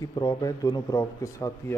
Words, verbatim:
की प्रॉप है, दोनों प्रॉप के साथ ये